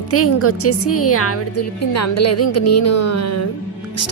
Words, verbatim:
అయితే ఇంకొచ్చేసి ఆవిడ దులిపింది అందలేదు, ఇంకా నేను